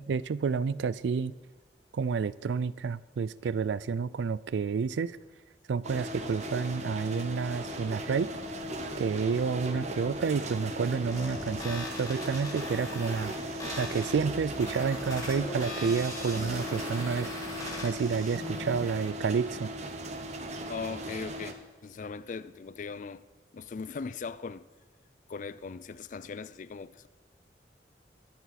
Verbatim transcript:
De hecho, pues la única así como electrónica, pues que relaciono con lo que dices, son con las que colocan ahí en las, en las raid, que veo una que otra y pues me acuerdo el nombre de una canción perfectamente, que era como la, la que siempre escuchaba en cada raid a la que iba por lo menos a apostar una vez, a ver si la haya escuchado, la de Calypso. Oh, ok, ok. Sinceramente, como te digo, no, no estoy muy familiarizado con, con, el, con ciertas canciones, así como pues,